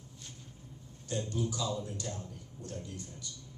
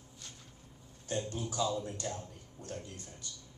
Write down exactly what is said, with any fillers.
that blue-collar mentality with our defense.